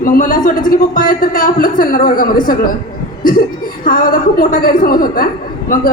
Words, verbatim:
मग मला असं वाटायचं की पप्पा आहेत तर काय आपलंच चालणार वर्गामध्ये सगळं. हा माझा खूप मोठा गैरसमज होता. मग